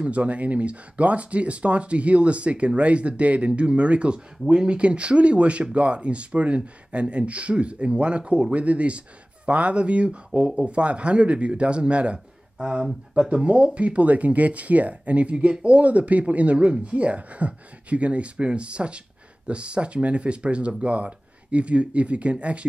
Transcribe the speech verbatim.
on our enemies. God st- starts to heal the sick and raise the dead and do miracles when we can truly worship God in spirit and, and, and truth in one accord. Whether there's five of you or, or five hundred of you, it doesn't matter. Um, but the more people that can get here, and if you get all of the people in the room here, you're going to experience such the such manifest presence of God. If you if you can actually